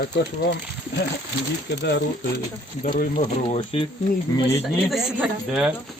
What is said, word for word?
Також вам, дітки, дару, даруємо гроші, мідні, де